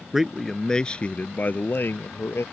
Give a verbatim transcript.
greatly emaciated by the laying of her